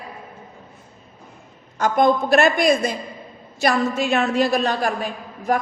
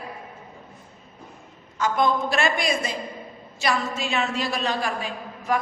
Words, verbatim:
ਆਪਾਂ ਉਪਗ੍ਰਹਿ ਭੇਜਦੇ, ਚੰਦ 'ਤੇ ਜਾਣ ਦੀਆਂ ਗੱਲਾਂ ਕਰਦੇ,